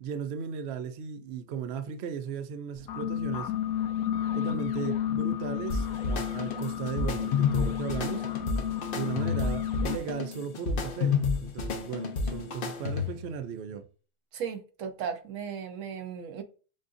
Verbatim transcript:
llenos de minerales y, y como en África y eso, y hacen unas explotaciones totalmente brutales a, a costa de, bueno, de todo lo que hablamos, de una manera ilegal solo por un café. Entonces, bueno, son cosas para reflexionar, digo yo. Sí, total. Me, me,